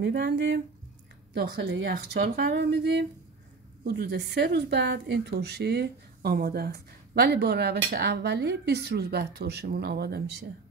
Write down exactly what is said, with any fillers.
میبندیم، داخل یخچال قرار میدیم. حدود سه روز بعد این ترشی آماده است، ولی با روش اولیه بیست روز بعد ترشیمون آماده میشه.